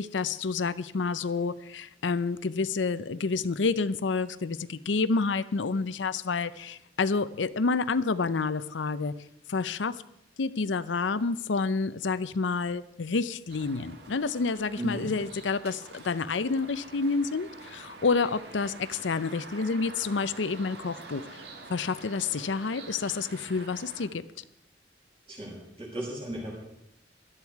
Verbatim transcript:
dass du, sage ich mal so, ähm, gewisse, gewissen Regeln folgst, gewisse Gegebenheiten um dich hast, weil, also immer eine andere banale Frage, verschafft dir dieser Rahmen von, sage ich mal, Richtlinien, ne? Das sind ja, sage ich mal, ist ja jetzt egal, ob das deine eigenen Richtlinien sind oder ob das externe Richtlinien sind, wie jetzt zum Beispiel eben ein Kochbuch. Verschafft dir das Sicherheit? Ist das das Gefühl, was es dir gibt? Tja, das ist eine